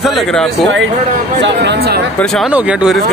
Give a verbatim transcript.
कैसा लग रहा है आपको? परेशान हो गया टूरिस्ट